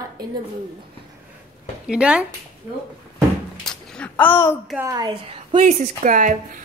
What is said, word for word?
In the mood. You done? Nope. Oh, guys, please subscribe.